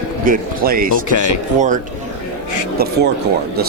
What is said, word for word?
good place okay. to support the forecourt. The